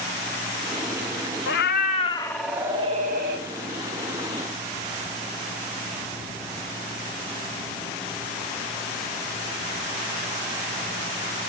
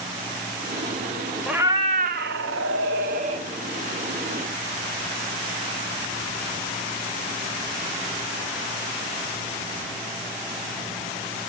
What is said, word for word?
(no speech)